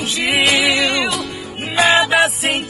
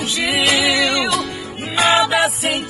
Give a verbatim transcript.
Nada sem